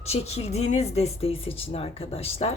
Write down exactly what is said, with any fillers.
çekildiğiniz desteği seçin arkadaşlar.